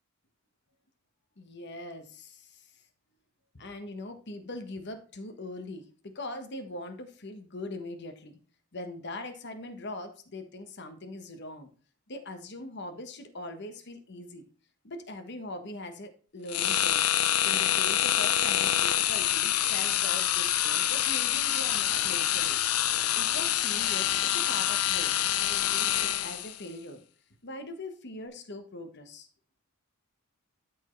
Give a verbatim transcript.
Yes. And you know, people give up too early because they want to feel good immediately. When that excitement drops, they think something is wrong. They assume hobbies should always feel easy. But every hobby has a learning curve. When they face the first sign of difficulty, self doubt kicks in, but maybe they are not made for it. Instead of seeing it, it's a part of growth. They treat it as a failure. Why do we fear slow progress?